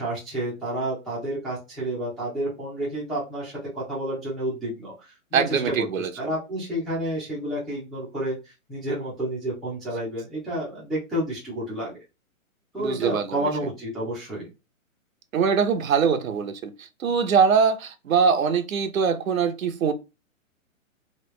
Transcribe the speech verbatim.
আসছে তারা তাদের কাজ ছেড়ে বা তাদের ফোন রেখেই তো আপনার সাথে কথা বলার জন্য উদ্বিগ্ন বা চেষ্টা একদমই ঠিক করতেছে। আর বলেছেন। আপনি সেইখানে সেগুলাকে ইগনোর করে নিজের মতো নিজে ফোন চালাইবেন। এটা দেখতেও দৃষ্টিকটু লাগে। তো বুঝতে এটা পারলাম কমানো বিষয়টা। উচিত অবশ্যই। এবং এটা খুব ভালো কথা বলেছেন। তো যারা বা অনেকেই তো এখন আরকি ফোন